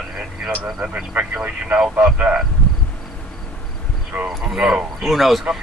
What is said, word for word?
You know, there's speculation now about that. So who yeah. knows? Who knows?